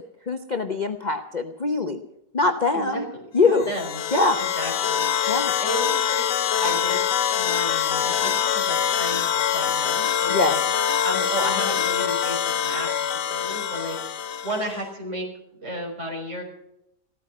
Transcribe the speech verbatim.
who's going to be impacted? Really, not them. Exactly. You. Not them. Yeah. Exactly. Yeah. Yes. Um, well, I haven't really been faced with that, but like one I had to make uh, about a year